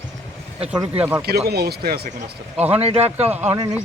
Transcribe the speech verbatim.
চরকিয়া park কিরকম অবস্থায় আছে এখন রাস্তা? এখন এটা একটা